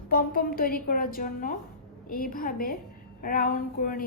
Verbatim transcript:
pompom তৈরি করার জন্য এইভাবে রাউন্ড করে